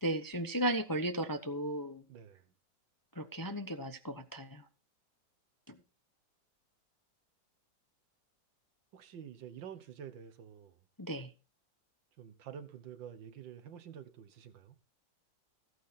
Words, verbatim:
네. 좀 시간이 걸리더라도 네. 그렇게 하는 게 맞을 것 같아요. 혹시 이제 이런 주제에 대해서 네. 좀 다른 분들과 얘기를 해 보신 적이 또 있으신가요?